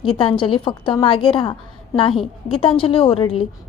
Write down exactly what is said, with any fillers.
गीतांजली फक्त मागे राहा. नाही, गीतांजली ओरडली.